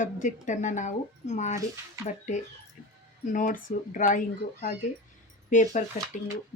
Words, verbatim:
ಸಬ್ಜೆಕ್ಟನ್ನು ನಾವು ಮಾಡಿ ಬಟ್ಟೆ ನೋಟ್ಸು ಡ್ರಾಯಿಂಗು ಹಾಗೆ ಪೇಪರ್ ಕಟ್ಟಿಂಗು